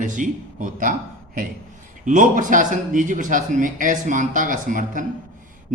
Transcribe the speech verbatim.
जैसी होता है। लोक प्रशासन, निजी प्रशासन में असमानता का समर्थन,